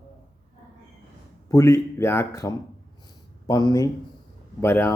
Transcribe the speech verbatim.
പുലി വ്യാഘ്രം, പന്നി വരാഹം,